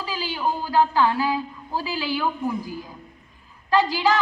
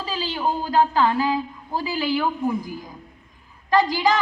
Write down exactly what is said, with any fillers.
ਉਹਦੇ ਲਈ ਉਹ ਉਹਦਾ ਧਨ ਹੈ, ਉਹਦੇ ਲਈ ਉਹ ਪੂੰਜੀ ਹੈ। ਤਾਂ ਜਿਹੜਾ